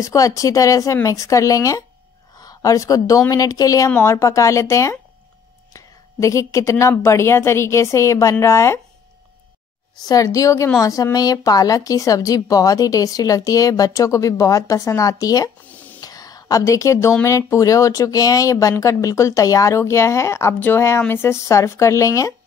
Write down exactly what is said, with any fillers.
इसको अच्छी तरह से मिक्स कर लेंगे और इसको दो मिनट के लिए हम और पका लेते हैं। देखिए कितना बढ़िया तरीके से ये बन रहा है। सर्दियों के मौसम में ये पालक की सब्जी बहुत ही टेस्टी लगती है, बच्चों को भी बहुत पसंद आती है। अब देखिए दो मिनट पूरे हो चुके हैं, ये बनकर बिल्कुल तैयार हो गया है। अब जो है हम इसे सर्व कर लेंगे।